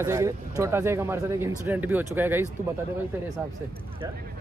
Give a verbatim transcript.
छोटा सा एक हमारे साथ एक इंसिडेंट भी हो चुका है गाइस, तू बता दे भाई तेरे हिसाब से क्या